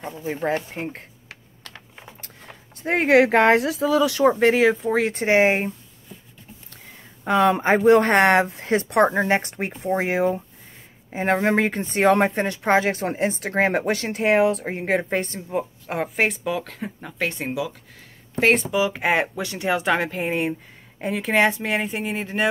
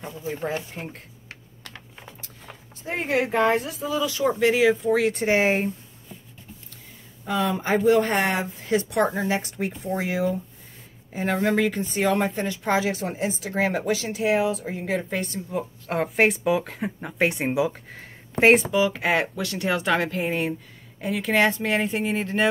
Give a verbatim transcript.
probably red, pink. So there you go, guys. Just a little short video for you today. Um, I will have his partner next week for you. And uh, remember, you can see all my finished projects on Instagram at Wishing Tales, or you can go to Facebook, uh, Facebook, not Facing Book, Facebook at Wishing Tales Diamond Painting. And you can ask me anything you need to know.